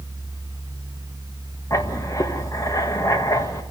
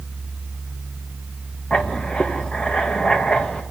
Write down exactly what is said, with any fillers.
(no speech)